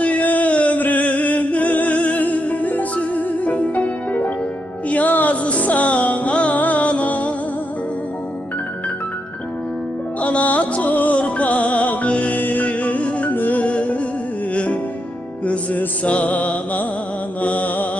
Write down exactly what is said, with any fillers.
Ömrümüzün yazsan ana, ana torpağımın kızı sana.